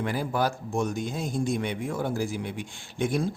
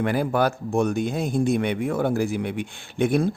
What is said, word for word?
मैंने बात बोल दी है हिंदी में भी और अंग्रेजी में भी, लेकिन